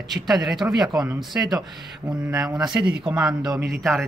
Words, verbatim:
Città di retrovia con un sedo, un, una sede di comando militare